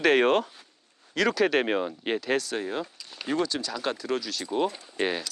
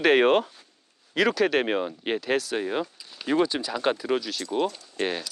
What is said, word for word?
돼요. 이렇게 되면 예 됐어요. 이것 좀 잠깐 들어주시고 예.